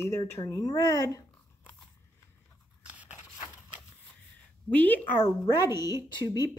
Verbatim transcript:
They're turning red. We are ready to be